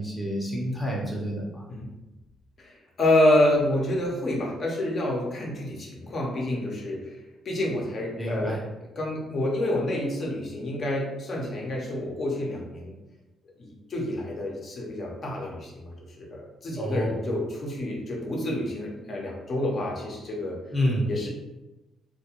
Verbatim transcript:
一些心态之类的吗？呃，我觉得会吧，但是要看具体情况。毕竟就是毕竟我才呃，明白。刚我因为我那一次旅行应该算起来应该是我过去两年以就以来的一次比较大的旅行嘛，就是呃，自己一个人哦。就出去就独自旅行了，呃，两周的话，其实这个嗯。也是